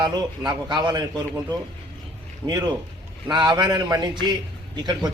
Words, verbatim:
నాకు కావాలని కోరుకుంటూ మీరు నా ఆహ్వానాన్ని మన్నించి ఇక్కడికి